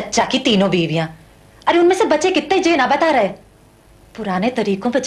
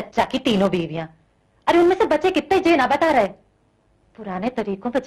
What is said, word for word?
चाचा की तीनों बीवियां, अरे उनमें से बचे कितने जे ना बता रहे। पुराने तरीकों पे